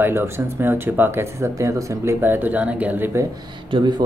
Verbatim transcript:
File options में और छिपा कैसे सकते हैं। तो सिंपली पहले तो जाना है गैलरी पे, जो भी